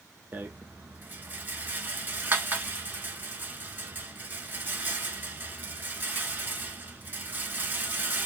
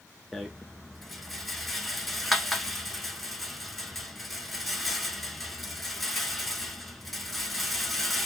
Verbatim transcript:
No.